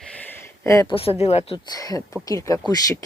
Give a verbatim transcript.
Посадила тут по кілька кущиків